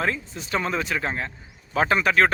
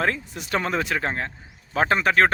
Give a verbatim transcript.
மாதிரி சிஸ்டம் வந்து வச்சுருக்காங்க. பட்டன் தட்டி விட்டு